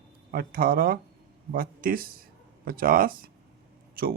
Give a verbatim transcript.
अट्ठारह, बत्तीस, पचास, चौवन।